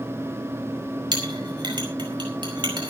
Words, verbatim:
(no speech)